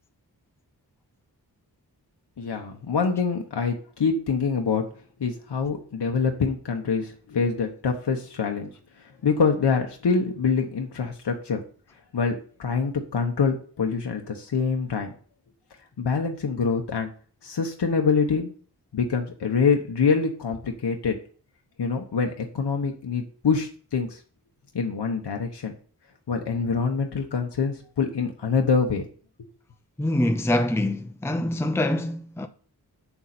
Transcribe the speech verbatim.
Yeah, one thing I keep thinking about is how developing countries face the toughest challenge because they are still building infrastructure while trying to control pollution at the same time. Balancing growth and sustainability becomes re- really complicated, you know, when economic need push things in one direction while environmental concerns pull in another way. Hmm, exactly. And sometimes uh,